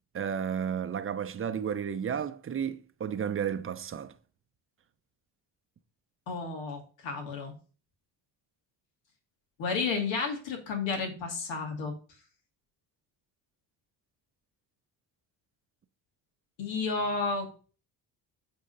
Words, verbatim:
Eh, la capacità di guarire gli altri o di cambiare il passato? Oh, cavolo. Guarire gli altri o cambiare il passato? Io